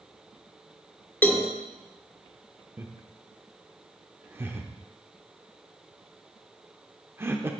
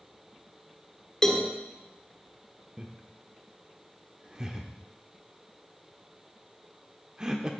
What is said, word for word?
(no speech)